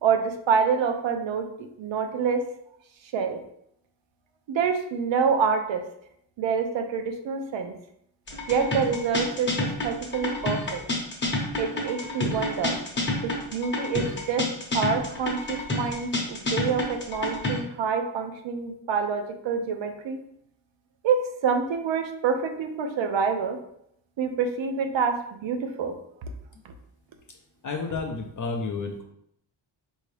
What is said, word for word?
or the spiral of a naut- nautilus shell. There's no artist, there is a traditional sense, yet the result is aesthetically perfect. It makes me wonder if beauty is just our conscious mind's way of acknowledging high functioning biological geometry. If something works perfectly for survival, we perceive it as beautiful. I would argue, argue it